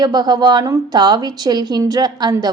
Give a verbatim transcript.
பகவானும் தாவிச் செல்கின்ற அந்த